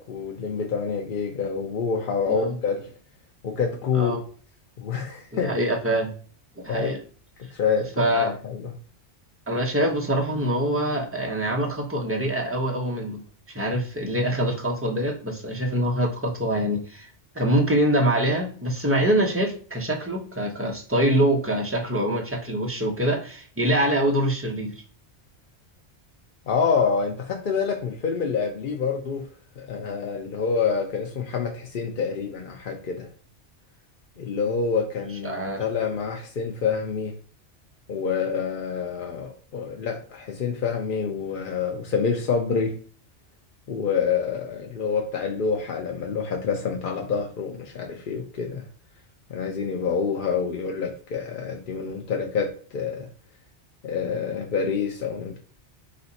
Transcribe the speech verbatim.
ولمبي تمانية جيجا وبوحة اه وعوكل وكتكوت اه و- دي حقيقة فعلا، دي حقيقة. كانت شوية ألعاب فأنا حلوة. شايف بصراحة إن هو يعني عمل خطوة جريئة أوي أوي منه، مش عارف ليه أخد الخطوة ديت، بس أنا شايف إن هو خد خطوة يعني كان ممكن يندم عليها. بس مع إن أنا شايف كشكله ك... كستايله وكشكله عموما، شكل وشه وكده يلاقي عليه أوي دور الشرير. اه انت خدت بالك من الفيلم اللي قبليه برضو؟ آه اللي هو كان اسمه محمد حسين تقريبا او حاجة كده، اللي هو مش كان عارف. طالع معاه حسين فهمي و... و... لا حسين فهمي و... وسمير صبري، واللي هو بتاع اللوحة لما اللوحة اترسمت على ظهره ومش عارف ايه وكده، كانوا عايزين يبيعوها ويقول لك آه، دي من ممتلكات آه، آه، باريس أو